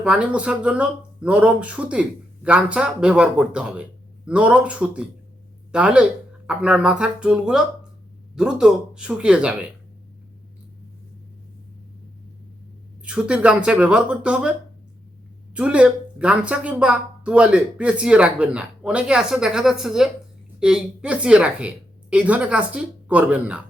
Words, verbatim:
পানি মোছার জন্য নরম সুতির গামছা ব্যবহার করতে হবে, নরম সুতি, তাহলে আপনার মাথার চুলগুলো দ্রুত শুকিয়ে যাবে। সুতির গামছা ব্যবহার করতে হবে। চুলে গামছা কিংবা তোয়ালে পেঁচিয়ে রাখবেন না। অনেকে আছে দেখা যাচ্ছে যে এই পেঁচিয়ে রাখে, এই ধরনের কাজটি করবেন না।